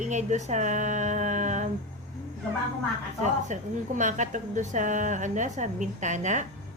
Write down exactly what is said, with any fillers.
ingay do sa kumakatok. Sa, sa, kumakatok do sa ano sa bintana.